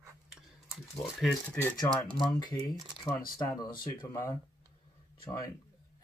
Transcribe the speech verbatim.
what appears to be a giant monkey trying to stand on a Superman. Giant